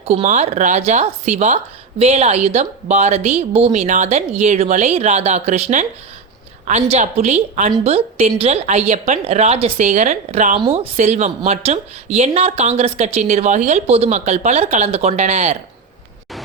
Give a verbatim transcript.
குமார், ராஜா, சிவா, வேலாயுதம், பாரதி, பூமிநாதன், ஏழுமலை, ராதாகிருஷ்ணன், அஞ்சாப்புலி, அன்பு, தென்றல், ஐயப்பன், ராஜசேகரன், ராமு, செல்வம் மற்றும் என்ஆர் காங்கிரஸ் கட்சி நிர்வாகிகள், பொதுமக்கள் பலர் கலந்து கொண்டனர்.